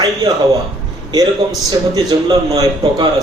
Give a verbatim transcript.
আইয়া হওয়া এরকম সিফাতে জুমলা নয় প্রকার